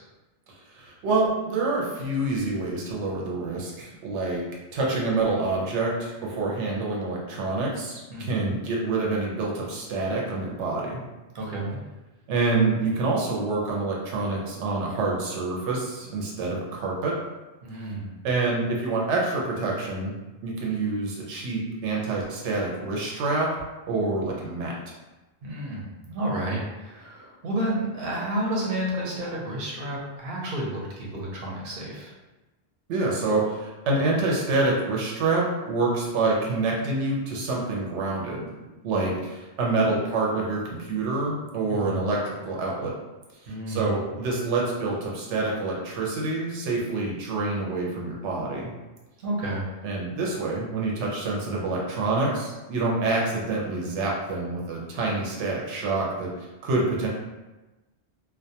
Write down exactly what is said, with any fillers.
Well, there are a few easy ways to lower the risk, like touching a metal object before handling electronics can Hmm. get rid of any built up static on your body. Okay. And you can also work on electronics on a hard surface instead of carpet. Mm. And if you want extra protection, you can use a cheap anti static wrist strap or like a mat. Mm. All right. Well, then, uh, how does an anti-static wrist strap actually work to keep electronics safe? Yeah, so an anti static wrist strap works by connecting you to something grounded, like a metal part of your computer or an Hmm. electrical outlet. So Mm. this lets built up static electricity safely drain away from your body. Okay. And this way, when you touch sensitive electronics, you don't accidentally zap them with a tiny static shock that could potentially